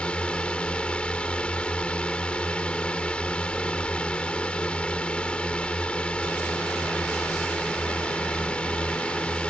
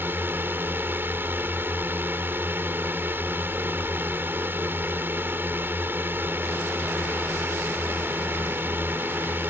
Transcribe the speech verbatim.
(no speech)